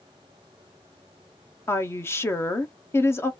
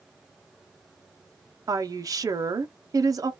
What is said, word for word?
Are you sure it is